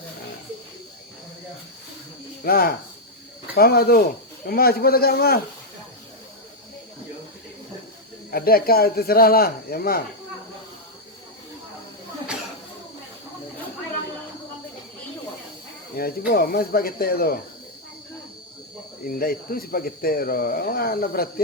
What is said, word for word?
Nah, paham tak tu? Mama, cuba tegak Mama. Ada kak, terserah lah, ya Mama. Ya, cuba Mama sifat ketek tu. Indah itu sifat ketek tu. Awak nak perhatian.